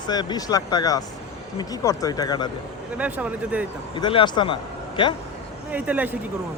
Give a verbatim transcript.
বিশ লাখ টাকা আছে, তুমি কি করতো এই টাকাটা দিয়ে? ব্যবসা বাণিজ্য দিয়ে দিতাম। ইতালি আসতা না কে? ইতালি এসে কি করবো?